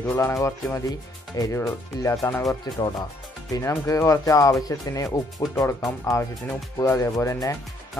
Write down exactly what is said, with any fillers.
എരിവുള്ളതാണെങ്കിൽ കുറച്ച് മതി, എരിവ് ഇല്ലാത്തതാണെങ്കിൽ കുറച്ച് ഇട്ട് കൊടുക്കാം. പിന്നെ നമുക്ക് കുറച്ച് ആവശ്യത്തിന് ഉപ്പ് ഇട്ട് കൊടുക്കാം, ആവശ്യത്തിന് ഉപ്പ്. അതേപോലെ തന്നെ